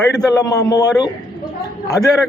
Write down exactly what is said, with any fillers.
పైడితల్లమ్మ అమ్మవారు, అదే రకంగా